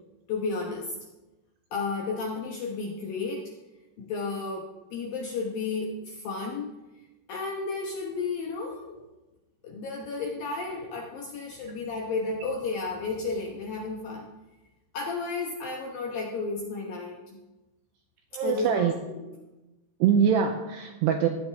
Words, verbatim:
to be honest. Uh, the company should be great, the people should be fun, and there should be, you know, the, the entire atmosphere should be that way that, okay, yeah, we're chilling, we're having fun. Otherwise, I would not like to waste my night. I don't know. Right. Yeah, but